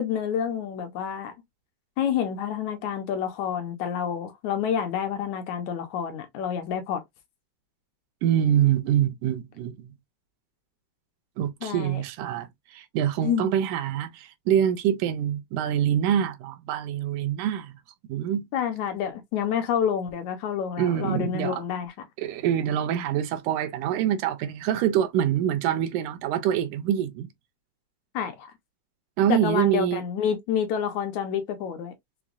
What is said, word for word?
เนื้อเรื่องแบบว่า ให้เห็นพัฒนาการตัวละคร แต่เรา เราไม่อยากได้พัฒนาการตัวละครน่ะ เราอยากได้พล็อต อืม ๆ ๆ ๆ โอใชเค่ ค่ะ เดี๋ยวคงต้องไปหาเรื่องที่เป็น Ballerina เหรอ Ballerina ของ ใช่ค่ะ เดี๋ยว ยังไม่เข้าโรง เดี๋ยวก็เข้าโรงอแืล้ว รอม ดูในๆ เดี๋ยโรว งได้ค่ะ เออ ๆ เดี๋ยวลองไปหาดูสปอยล์ก่อนเนาะว่า เอ๊ะ มันจะออกเป็นยังไง ก็คือตัว เหมือน เหมือน John Wick เลยเนาะ แต่ว่าตัวเอกเป็นผู้หญิง ใช่ค่ะ แล้วอยจั่างกรงี้วาจะลเดีมี ยวกัน มี มีตัวละคร John Wick ไปโผล่ด้วย